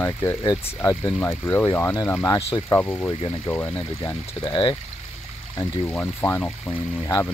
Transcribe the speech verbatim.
Like it, it's, I've been like really on it. I'm actually probably going to go in it again today and do one final clean. We haven't